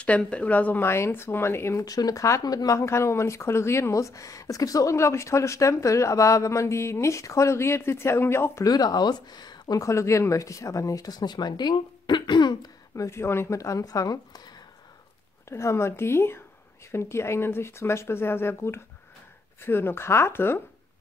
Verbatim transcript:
Stempel oder so meins, wo man eben schöne Karten mitmachen kann, wo man nicht kolorieren muss. Es gibt so unglaublich tolle Stempel, aber wenn man die nicht koloriert, sieht es ja irgendwie auch blöder aus. Und kolorieren möchte ich aber nicht. Das ist nicht mein Ding. Möchte ich auch nicht mit anfangen. Dann haben wir die. Ich finde, die eignen sich zum Beispiel sehr, sehr gut für eine Karte.